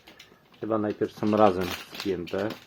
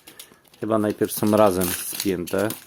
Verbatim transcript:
Chyba najpierw są razem spięte.